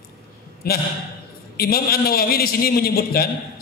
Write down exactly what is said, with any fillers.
Nah, Imam An-Nawawi di sini menyebutkan